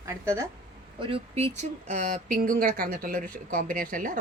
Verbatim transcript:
അടുത്തത് ഒരു പീച്ചും പിങ്കും കൂടെ കറന്നിട്ടുള്ള ഒരു കോമ്പിനേഷനിൽ